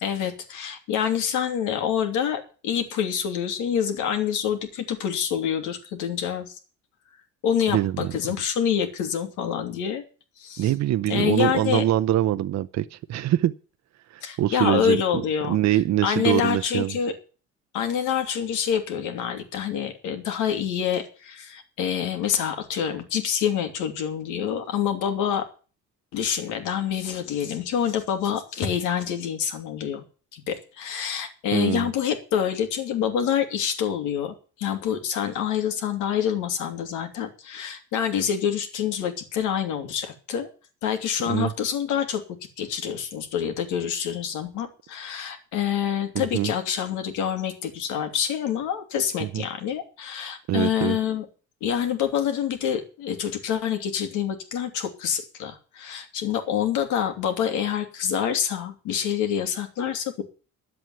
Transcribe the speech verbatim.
Evet. Yani sen orada iyi polis oluyorsun. Yazık, annesi orada kötü polis oluyordur kadıncağız. Onu yapma kızım, Bilmiyorum. şunu ye kızım falan diye. Ne bileyim E, bilmiyorum, onu yani anlamlandıramadım ben pek. O ya süreci öyle oluyor. ne, nesi doğru Anneler nesi yanlış. çünkü anneler çünkü şey yapıyor genellikle, hani e, daha iyiye, e, mesela atıyorum cips yeme çocuğum diyor ama baba düşünmeden veriyor, diyelim ki orada baba eğlenceli insan oluyor gibi. E, ya Hmm. bu hep böyle çünkü babalar işte oluyor. Ya bu, sen ayrılsan da ayrılmasan da zaten neredeyse görüştüğünüz vakitler aynı olacaktı. Belki şu an hafta Evet. sonu daha çok vakit geçiriyorsunuzdur ya da görüştüğünüz zaman. Ee, Hı tabii ki hı. akşamları görmek de güzel bir şey ama Hı kısmet hı. yani. Ee, Evet, evet. yani babaların bir de e, çocuklarla geçirdiği vakitler çok kısıtlı. Şimdi onda da baba eğer kızarsa, bir şeyleri yasaklarsa bu